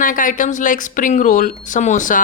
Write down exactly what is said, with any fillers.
snack items like spring roll, samosa,